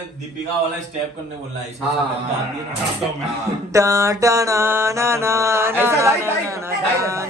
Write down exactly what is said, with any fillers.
दीपिका वाला स्टेप करने बोला है ऐसा करके